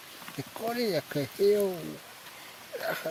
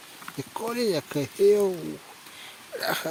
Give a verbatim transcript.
Колія кипів.